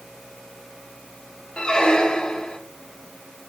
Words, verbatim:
(no speech)